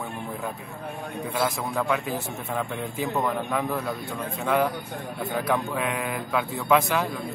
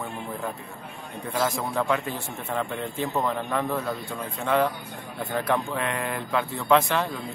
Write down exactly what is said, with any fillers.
Muy, muy, muy rápido. Empieza la segunda parte, ellos empiezan a perder tiempo, van andando, el árbitro no dice nada, al final el, campo, el partido pasa, los